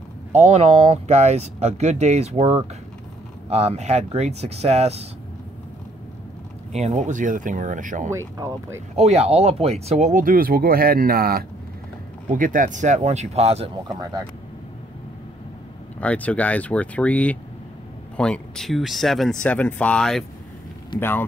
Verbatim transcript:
all in all, guys, a good day's work. Um, had great success. And what was the other thing we were going to show them? Weight, all up weight. Oh yeah, all up weight. So what we'll do is we'll go ahead and uh, we'll get that set once you pause it, and we'll come right back. All right, so guys, we're three point two seven seven five balanced